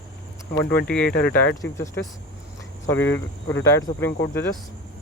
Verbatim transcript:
one twenty-eight are retired Chief Justice, sorry, retired Supreme Court judges,